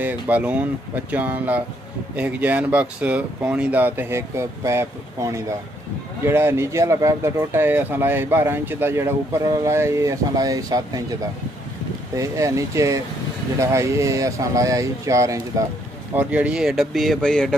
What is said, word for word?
एक बलून बच्चों ला, एक जैन बक्स पानी का तो एक पैप पानी का। जोड़ा नीचे वाला पैप का टोटा है अस लाया बारह इंच का, जोड़ा उपर लाया ये अस लाया सत्त इंच का, तो यह नीचे जोड़ा है ये अस लाया चार इंच का। और जी ये डब्बी है भाई